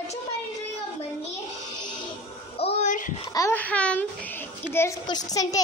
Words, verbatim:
बच्चों पढ़ रही हो बन लिए। और अब हम इधर कुछ सेंटेंस